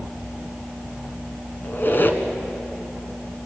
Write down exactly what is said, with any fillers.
(no speech)